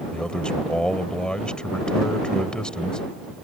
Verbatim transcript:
The others were all obliged to retire to a distance